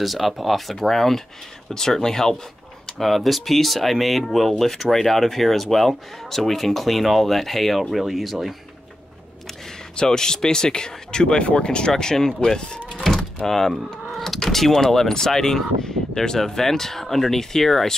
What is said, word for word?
is up off the ground would certainly help. Uh, this piece I made will lift right out of here as well, so we can clean all that hay out really easily. So it's just basic two by four construction with um, T one eleven siding. There's a vent underneath here. I